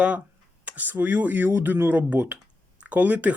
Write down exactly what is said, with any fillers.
свою іудину роботу. Коли ти